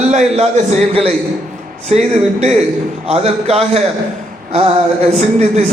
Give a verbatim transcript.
அல்ல இல்லாத செயல்களை செய்துவிட்டு அதற்காக சிந்தித்து